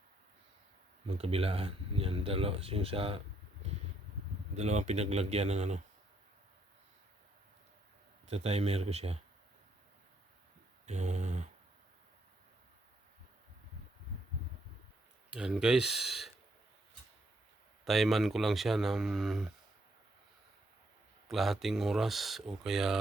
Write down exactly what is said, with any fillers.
magkabilaan. Yan, dalawa, yung sa dalawang pinaglagyan ng ano, sa timer ko siya. Uh, yan guys, timean ko lang siya ng kalahating oras o kaya